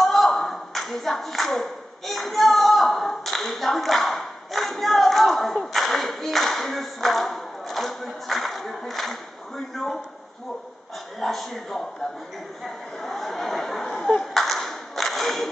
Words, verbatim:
Les artichauts. Ignore. Et de la rhubarbe. Ignore. Et, et, et le soir, le petit, le petit pruneau pour lâcher le ventre là.